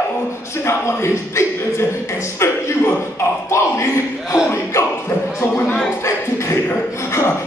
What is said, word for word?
sent out one of his demons and smeared you a phony Holy Ghost. So when the authenticator